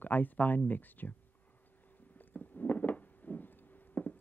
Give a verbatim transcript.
ice fine mixture.